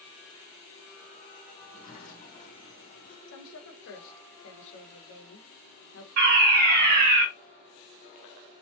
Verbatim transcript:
Some slipper first, said the soldier gaily. No